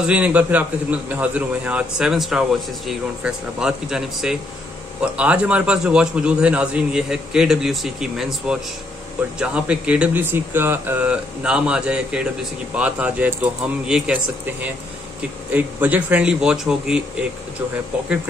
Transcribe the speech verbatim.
एक बार फिर आपकी खिदमत में हाजिर हुए हैं आज seven star watches D ground Faisalabad की जानिब से। और आज हमारे पास जो वॉच मौजूद है नाजरीन, ये है के डब्ल्यू सी की मेंस वॉच। और जहाँ पे के डब्ल्यू सी का नाम आ जाए, के डब्ल्यू सी की बात आ जाए, तो हम ये कह सकते हैं कि एक बजट फ्रेंडली वॉच होगी, एक जो है पॉकेट